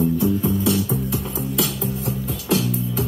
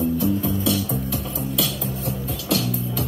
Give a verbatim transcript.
(no speech)